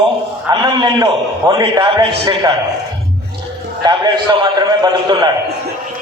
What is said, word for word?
అన్నం నిండు only tablets తింటాడు, టాబ్లెట్స్ తో మాత్రమే బతుకుతున్నాడు.